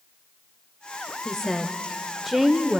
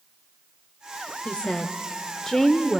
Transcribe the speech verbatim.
He said, Jane